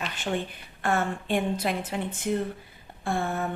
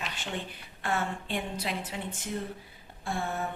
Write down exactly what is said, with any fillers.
actually um, in twenty twenty-two. Um,